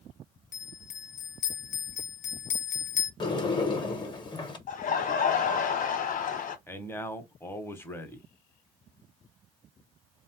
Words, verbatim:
And now all was ready.